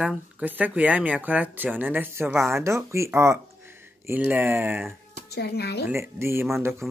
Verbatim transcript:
Questa qui è la mia colazione. Adesso vado, qui ho il giornale di Mondo Confuso.